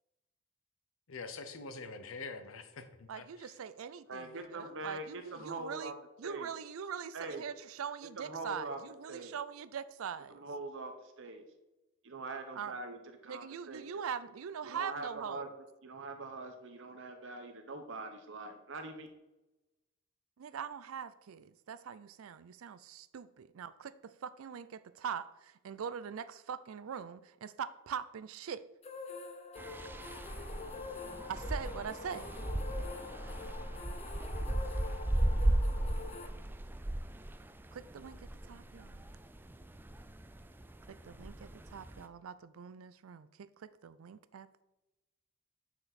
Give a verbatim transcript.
Yeah, sexy wasn't even here, man. Like, you just say Man, anything, get them, nigga. Like, man, you get them you hoes really, off the you stage. really, you really sitting Hey, here tr- showing your get them dick hoes size. off You the really stage. showing your dick Get them size. hoes off the stage. You don't add no All right. value to the Nigga, you you you conversation. have you know You don't have have no a husband. hoes. You don't have a husband. You don't add value to nobody's life. Not even. Nigga, I don't have kids. That's how you sound. You sound stupid. Now click the fucking link at the top and go to the next fucking room and stop popping shit. I said what I said. Click the link at the top, y'all. Click the link at the top, y'all. I'm about to boom this room. Click, click the link at the